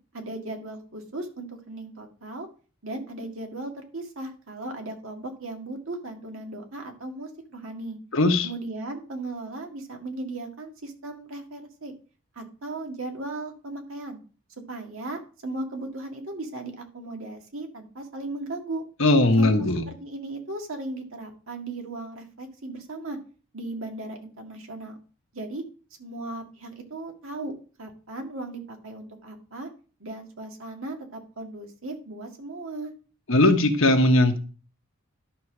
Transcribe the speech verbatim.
Ada jadwal khusus untuk hening total dan ada jadwal terpisah kalau ada kelompok yang butuh lantunan doa atau musik rohani. Terus, Kemudian pengelola bisa menyediakan sistem preferensi atau jadwal pemakaian supaya semua kebutuhan itu bisa diakomodasi tanpa saling mengganggu. oh Contoh mengganggu. seperti ini itu sering diterapkan di ruang refleksi bersama di bandara internasional. Jadi, semua pihak itu tahu kapan ruang dipakai untuk apa dan suasana tetap kondusif buat semua. Lalu jika menyang